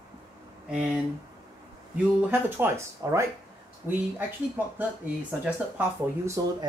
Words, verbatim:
and you have a choice. All right, we actually plotted a suggested path for you, so